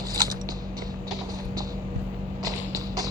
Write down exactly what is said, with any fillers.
(no speech)